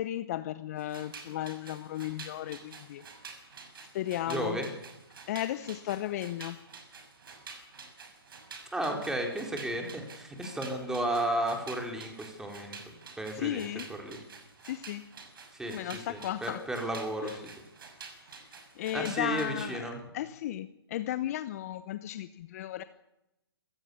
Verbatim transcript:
per trovare un lavoro migliore, quindi speriamo. Dove? Eh, adesso sto a Ravenna. Ah, ok, pensa che sto andando a Forlì in questo momento. È presente Sì? Forlì? Sì, sì, Sì, come non sì, sta sì, qua. per, per lavoro, sì, sì. Ah E sì, è da... vicino. Eh sì, e da Milano quanto ci metti? Due ore?